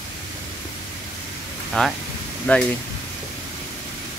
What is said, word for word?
Đấy, đây